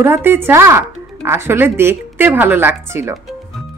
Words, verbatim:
রাতে চা আসলে দেখতে ভালো লাগছিল।